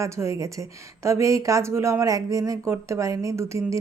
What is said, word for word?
কাজ হয়ে গেছে। তবে এই কাজগুলো আমার একদিনে করতে পারিনি, দু তিন দিন